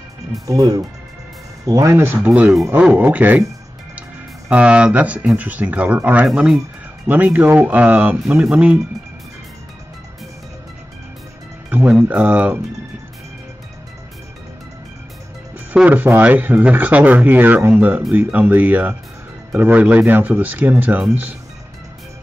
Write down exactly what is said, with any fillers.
Blue. Linus Blue. Oh, okay. Uh, that's an interesting color. All right, let me let me go. Uh, let me let me go and uh, fortify the color here on the the on the uh, that I've already laid down for the skin tones.